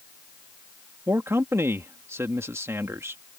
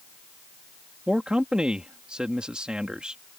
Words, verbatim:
"More company," said Missus Sanders.